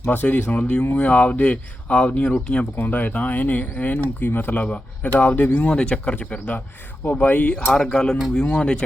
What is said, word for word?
ਬਸ ਇਹਦੀ ਸੁਣਦੀ ਉਹ ਆਪਦੇ ਆਪਦੀਆਂ ਰੋਟੀਆਂ ਪਕਾਉਂਦਾ ਹੈ ਤਾਂ ਇਹਨੇ ਇਹਨੂੰ ਕੀ ਮਤਲਬ ਆ, ਇਹ ਤਾਂ ਆਪਦੇ ਵਿਊਆਂ ਦੇ ਚੱਕਰ 'ਚ ਫਿਰਦਾ। ਉਹ ਬਾਈ ਹਰ ਗੱਲ ਨੂੰ ਵਿਊਆਂ ਦੇ